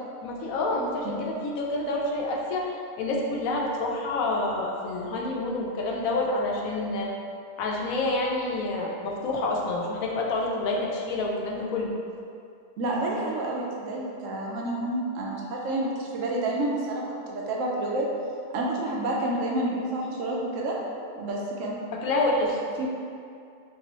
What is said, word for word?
ما في آه، بُصّي عشان كده في دو كذا دولة في شرق آسيا الناس كلّها بتروحها في الهانيمون والكلام دوّة علشان علشان هي يعني مفتوحة أصلًا، مش محتاجة بقى تقعدي تطلّعي تأشيرة والكلام ده كلّه. لأ بالي حلوة أوي تصدقي كhoneymoon أنا مش عارفة ليه ما بتجيش في بالي دايمًا، بس أنا كنت باتابع vlogger أنا ما كنتش باحبها كانوا دايمًا بيجيبوا فيها حشرات وكده، بس كان أكلها وِحِش. في